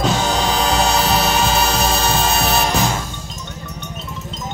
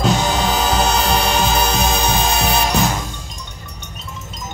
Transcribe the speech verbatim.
(no speech)